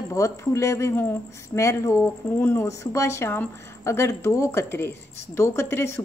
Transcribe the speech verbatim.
बहुत फूले हुए हों, स्मेल हो, खून हो, सुबह शाम अगर दो कतरे दो कतरे